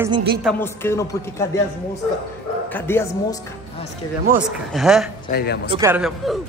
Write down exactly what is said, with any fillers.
Mas ninguém tá moscando, porque cadê as moscas? Cadê as moscas? Ah, você quer ver a mosca? Aham. Uhum. Você vai ver a mosca. Eu quero ver a mosca.